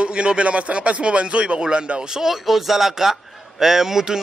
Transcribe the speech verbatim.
inobela masanga parce que mo banzo iba kolanda so ozalaka mutu